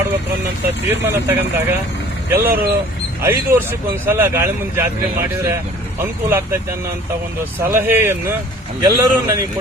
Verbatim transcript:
ಮಾಡಬೇಕು ಅನ್ನೋಂಥ ತೀರ್ಮಾನ ತಗೊಂಡಾಗ ಎಲ್ಲರೂ ಐದು ವರ್ಷಕ್ಕೊಂದ್ಸಲ ಗಾಳಿಮುಂಜಿ ಜಾತ್ರೆ ಮಾಡಿದ್ರೆ ಅನುಕೂಲ ಆಗ್ತೈತೆ ಅನ್ನೋಂಥ ಒಂದು ಸಲಹೆಯನ್ನು ಎಲ್ಲರೂ ನನಗೆ